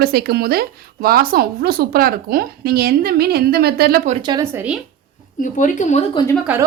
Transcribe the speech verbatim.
சேர்க்கும் போது வாசம் அவ்வளோ சூப்பராக இருக்கும். நீங்கள் எந்த மீன் எந்த மெத்தடில் பொரிச்சாலும் சரி, நீங்கள் பொரிக்கும் போது கொஞ்சமாக கருவேப்பிலை